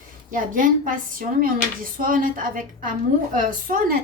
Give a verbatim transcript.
Il y a bien une passion, mais on nous dit soit honnête avec amour, euh, soit honnête